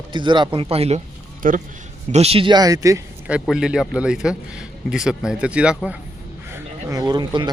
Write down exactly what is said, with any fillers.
ती जर आपण पाहिलं तर धशी जी आहे ते काय पडलेली आपल्याला इथं दिसत नाही. त्याची दाखवा वरून पण